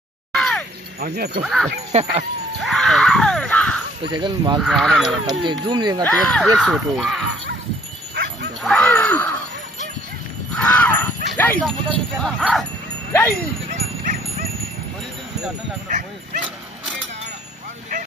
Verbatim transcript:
Tôi kan mal sana na tapi zoom ni nga tiga tiga photo hey hey